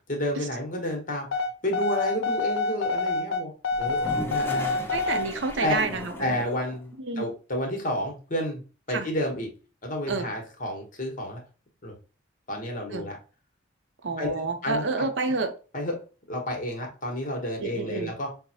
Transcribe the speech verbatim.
จะเดินไปไหนมึงก็เดินตาม ไปดูอะไรก็ดูเองเถอะ อะไรอย่างเงี้ย บอก เออ ไม่ แต่อันนี้เข้าใจแต่ ได้นะคะ เพแตราะ่ว่า วัน แต่ อืม แต่วันที่ สอง เพื่อนไปค่ะ ที่เดิมอีก ก็ต้องไปเออ หาของ ซื้อของแล้ว เออ ตอนนี้เราเออ รู้แล้ว อ๋อ ไปเถอะ ไป เออ ๆ ๆ ไปเถอะ ไปเถอะ เราไปเองแล้ว ตอนนี้เราเดินอืเองเลย อ ๆ ๆ แล้วก็